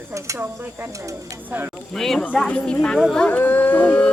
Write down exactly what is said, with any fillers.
ใส่ซองด้วยกันเลยนี่ได้ที่ปัง